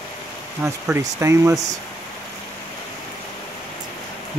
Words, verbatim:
Nice pretty stainless.